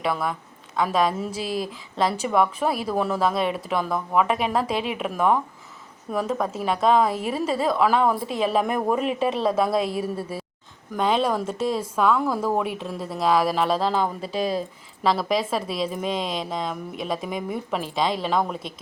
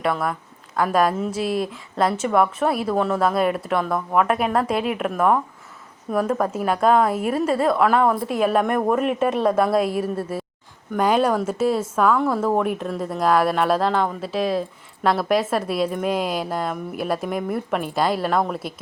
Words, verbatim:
ங்க அந்த அஞ்சு லஞ்ச் பாக்ஸும் இது ஒன்று தாங்க எடுத்துகிட்டு வந்தோம். வாட்டர் கேன் தான் தேடிட்டு இருந்தோம். இங்கே வந்து பார்த்திங்கனாக்கா இருந்தது, ஆனால் வந்துட்டு எல்லாமே ஒரு லிட்டரில் தாங்க இருந்தது. மேலே வந்துட்டு சாங் வந்து ஓடிட்டு இருந்ததுங்க. அதனால தான் நான் வந்துட்டு நாங்கள் பேசுகிறது எதுவுமே நான் எல்லாத்தையுமே மியூட் பண்ணிட்டேன், இல்லைனா உங்களுக்கு